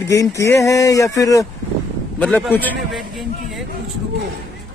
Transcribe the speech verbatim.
Gain किए हैं या फिर मतलब कुछ वेट गेन किए, कुछ रुके।